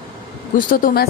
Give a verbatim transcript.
कुछ तो तुम्हें